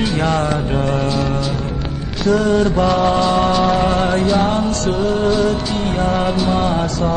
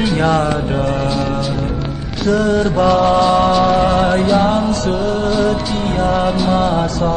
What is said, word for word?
tiada terbayang setiap masa.